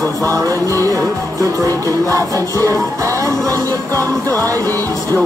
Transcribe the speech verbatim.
From far and near, to drink and laugh and cheer, and when you come to Heidi's,